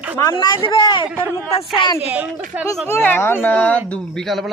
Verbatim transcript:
মাম নাই দিবে তোর মুখটা শান্ত খুশবু না বিকাল